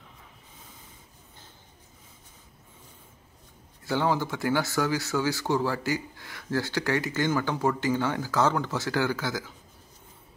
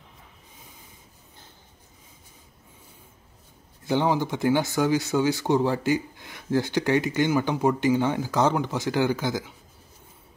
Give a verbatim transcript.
இதெல்லாம் வந்து பார்த்திங்கன்னா சர்வீஸ் சர்வீஸ்க்கு ஒரு வாட்டி ஜஸ்ட்டு கைட்டு க்ளீன் மட்டும் போட்டிங்கன்னா இந்த கார்பன் டெபாசிட்டே இருக்காது.